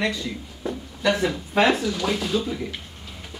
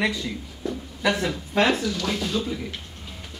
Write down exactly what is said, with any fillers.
next to you. That's the fastest way to duplicate.